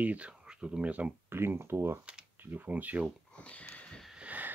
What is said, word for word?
Что-то у меня там плинтуло, телефон сел.